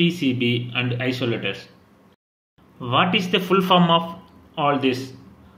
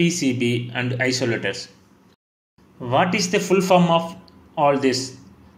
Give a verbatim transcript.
P C B and isolators. What is the full form of all this?